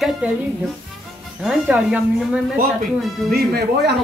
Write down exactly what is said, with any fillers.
¿Qué te digo? Ancho, ya a mí no me metas tú en tu... Dime, voy a